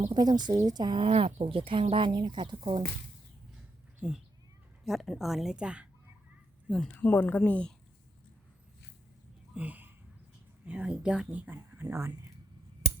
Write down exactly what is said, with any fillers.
ก็ไม่ต้องซื้อจ้าปลูกอยู่ข้างบ้านนี่นะคะทุกคนยอดอ่อนๆเลยจ้านู่นข้างบนก็มีเอาอีกยอดนี้ก่อนอ่อน